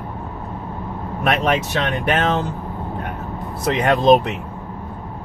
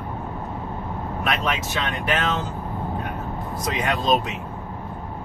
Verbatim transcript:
Night lights shining down, so you have low beam.